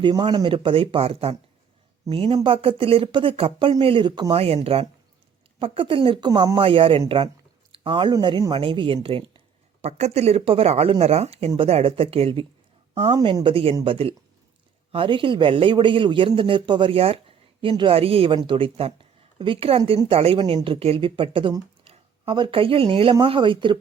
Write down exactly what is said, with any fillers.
விமானம் இருப்பதை பார்த்தான். மீனம்பாக்கத்தில் இருப்பது கப்பல் மேல் இருக்குமா என்றான். பக்கத்தில் நிற்கும் அம்மா யார் என்றான். ஆளுநரின் மனைவி என்றேன். பக்கத்தில் இருப்பவர் ஆளுநரா என்பது அடுத்த கேள்வி. ஆம் என்பது என் பதில். அருகில் வெள்ளை உடையில் உயர்ந்து நிற்பவர் யார் என்று அறிய இவன் துடித்தான். விக்ராந்தின் தலைவன் என்று கேள்விப்பட்டதும் அவர் கையில் நீளமாக வைத்திருப்ப